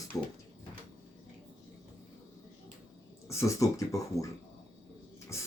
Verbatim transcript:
Стоп. Со стоп типа хуже.